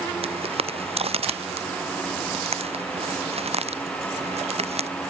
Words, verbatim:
(no speech)